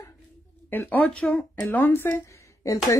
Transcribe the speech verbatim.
el ocho, el once, el seis